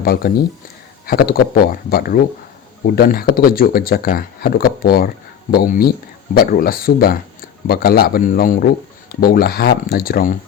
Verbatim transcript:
balcony hakatuka por batru udan hakatuka jo kajaka haduka por ba umi batru la suba bakala ban longru baula hap najrong